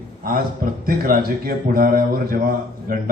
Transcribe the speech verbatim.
आज प्रत्येक राजकीय पुढाऱ्यावर जेव्हा गंडा